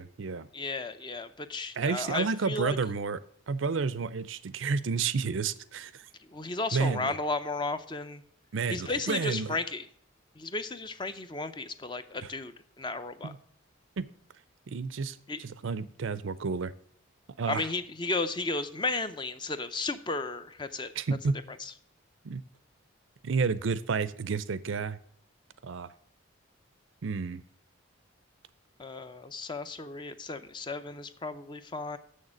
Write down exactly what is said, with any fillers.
Yeah. Yeah, yeah, but sh Actually, I I I like our feel brother like more. Our brother is more interesting character than she is. well, he's also Man, around a like lot more often. He's man, like basically just man, like Frankie. He's basically just Frankie from One Piece, but like a dude, not a robot. he just just He, a hundred times more cooler. I Uh, mean, he he goes he goes manly instead of super. That's it. That's the difference. he had a good fight against that guy. Uh, hmm. Uh, Sasori at seventy-seven is probably fine.